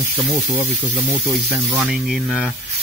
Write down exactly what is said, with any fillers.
the motor, because the motor is then running in uh,